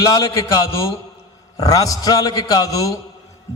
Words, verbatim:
జిల్లాలకి కాదు, రాష్ట్రాలకి కాదు,